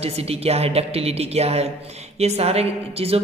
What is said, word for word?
elasticity क्या है, ductility क्या है, ये सारे चीज़ों